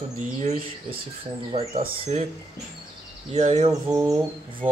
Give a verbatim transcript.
dias esse fundo vai estar seco e aí eu vou